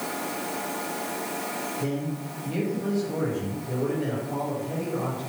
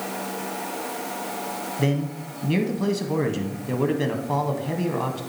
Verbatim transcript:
Then, near the place of origin, there would have been a fall of heavy rocks